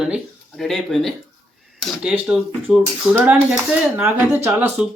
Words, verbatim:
Ready అయిపోయింది. Taste చూ చూడడానికి అయితే నాకైతే చాలా సూపర్